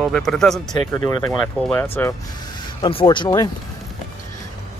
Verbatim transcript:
little bit, but it doesn't tick or do anything when I pull that, so unfortunately.